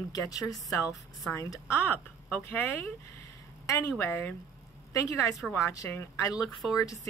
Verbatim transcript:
get yourself signed up, okay? Anyway, thank you guys for watching. I look forward to seeing